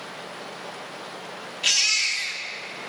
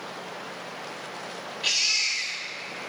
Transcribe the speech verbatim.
(no speech)